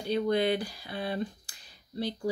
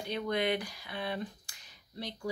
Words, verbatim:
it would um, make